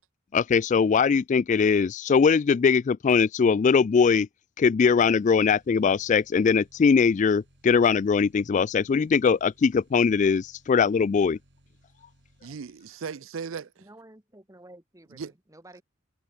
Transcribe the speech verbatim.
Okay, so why do you think it is? So what is the bigger component to a little boy could be around a girl and not think about sex, and then a teenager get around a girl and he thinks about sex? What do you think a, a key component it is for that little boy? You say say that. No one's taking away Get, puberty. Nobody.